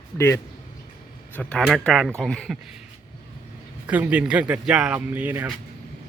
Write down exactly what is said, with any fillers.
เดตสถานการณ์ของเครื่องบินเครื่องตัดหญ้าลำนี้นะครับ